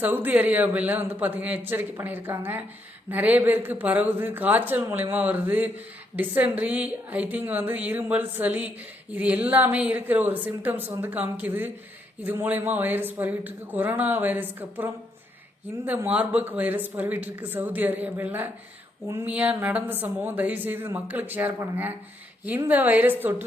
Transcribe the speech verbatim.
Saudi அரேபியாவில் வந்து பார்த்திங்கன்னா எச்சரிக்கை பண்ணியிருக்காங்க. நிறைய பேருக்கு பரவுது, காய்ச்சல் மூலமா வருது, டிசென்ட்ரி, ஐ திங்க் வந்து இருமல், சளி, இது எல்லாமே இருக்கிற ஒரு சிம்டம்ஸ் வந்து காமிக்குது. இது மூலயமா வைரஸ் பரவிட்டுருக்கு. கொரோனா வைரஸ்க்கு அப்புறம் இந்த மார்பர்க் வைரஸ் பரவிட்டுருக்கு சவுதி அரேபியாவில். உண்மையாக நடந்த சம்பவம். தயவுசெய்து மக்களுக்கு ஷேர் பண்ணுங்கள். இந்த வைரஸ் தொற்று